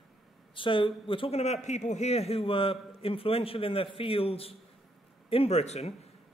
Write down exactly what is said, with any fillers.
So we're talking about people here who were influential in their fields in Britain,